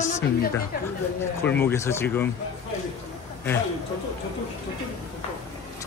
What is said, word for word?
습니다. 골목에서 지금 네.